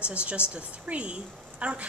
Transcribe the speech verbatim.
It says just a three. I don't